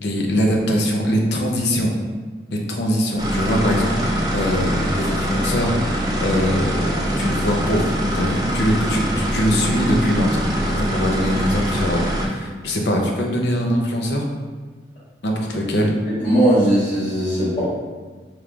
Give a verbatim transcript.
les, l'adaptation, les transitions, les transitions. Je vois par exemple euh, les influenceurs, euh, tu le vois, pour, tu, le- tu, tu, tu le suis depuis longtemps. Donc, on va donner un exemple sur, euh, je sais pas, tu peux me donner un influenceur, n'importe lequel. Moi, je je- je sais pas.